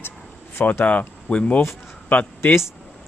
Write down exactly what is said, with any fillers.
for the remove, but this